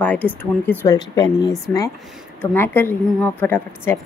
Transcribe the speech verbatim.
White stone की jewellery पहनी है इसमें। तो मैं कर रही हूँ अब फटाफट से